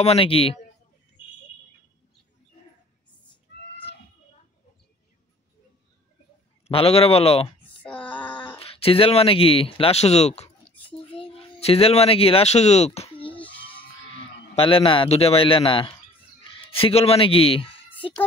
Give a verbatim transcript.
মানে কি ভালো করে বলো সিজেল মানে কি লাস্ট সুযোগ সিজেল মানে কি লাস্ট সুযোগ পাইলে না দুটা পাইলে না সিকল মানে কি